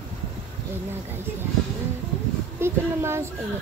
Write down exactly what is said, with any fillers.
Ayan na guys, yan. Dito naman sa